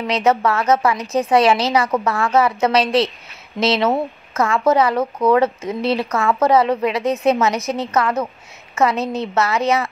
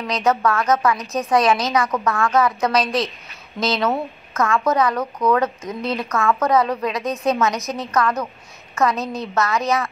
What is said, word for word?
మీద బాగా పనిచేశాయని నాకు బాగా అర్థమైంది. నేను కాపురాలు కూడా నేను కాపురాలు విడదీసే మనిషిని కాదు, కానీ నీ భార్య